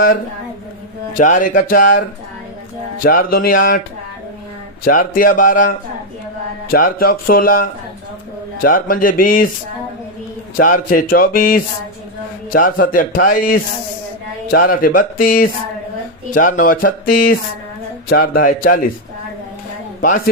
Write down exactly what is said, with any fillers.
चार एका चार, चार दोन्ही आठ, चार तिया बारह, चार चौक सोलह, चार पंजे बीस, चार छः चौबीस, चार सत्ते अट्ठाईस, चार आठे बत्तीस, चार नवा छत्तीस, चार दहा चालीस, पाँच